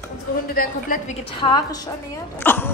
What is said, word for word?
Unsere Hunde werden komplett vegetarisch ernährt. Also